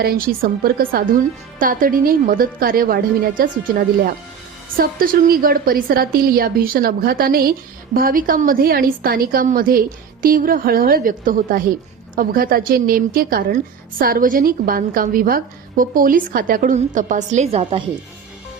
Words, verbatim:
अधिकाऱ्यांशी संपर्क साधून तातडीने मदत कार्य वाढविण्याच्या सूचना दिल्या। सप्तशृंगी गड परिसरातील या भीषण अपघाताने भाविकांमध्ये आणि स्थानिकांमध्ये तीव्र हळहळ व्यक्त होत आहे। अपघाताचे नेमके कारण सार्वजनिक बांधकाम विभाग व पोलीस खात्याकडून तपासले जात आहे।